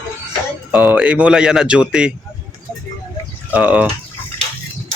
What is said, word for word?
Oh, imo lang yan na duty. Oo.